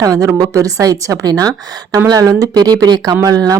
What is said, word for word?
பட்டை வந்து ரொம்ப பெருசாயிடுச்சு அப்படின்னா நம்மளால வந்து பெரிய பெரிய கம்மல்லாம்